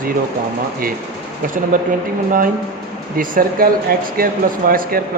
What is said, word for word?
zero comma eight. Question number twenty-nine. The circle x square plus y square plus